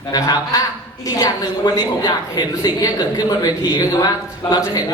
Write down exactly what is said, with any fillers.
นะครับอ่ะอีกอย่างหนึ่งวันนี้ผมอยากเห็นสิ่งที่เกิดขึ้นบนเวทีก็คือว่าเราจะเห็น